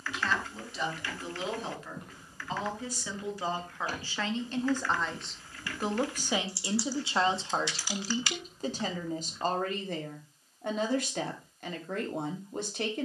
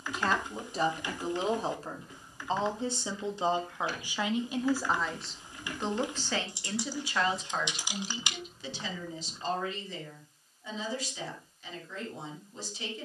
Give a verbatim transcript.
The cat looked up at the little helper, all his simple dog heart shining in his eyes. The look sank into the child's heart and deepened the tenderness already there. Another step, and a great one, was taken